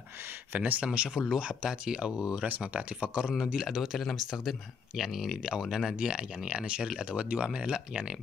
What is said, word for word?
فالناس لما شافوا اللوحه بتاعتي او الرسمه بتاعتي فكروا ان دي الادوات اللي انا بستخدمها، يعني او ان انا دي يعني انا شاري الادوات دي واعملها، لا يعني